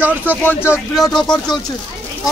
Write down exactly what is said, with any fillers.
চারশো পঞ্চাশ বিরাট অফার চলছে।